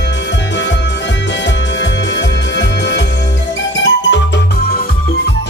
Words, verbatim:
(no speech)